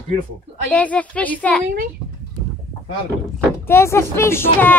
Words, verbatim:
Beautiful. Are you, There's a fish there. Are you filming me? There's a fish there.